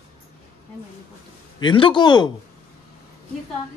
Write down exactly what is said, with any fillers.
ఎందుకు